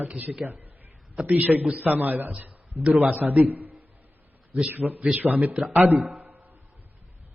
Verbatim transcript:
રાખી શક્યા. અતિશય ગુસ્સામાં આવ્યા છે. દુર્વાસાદિ, વિશ્વ વિશ્વામિત્ર આદિ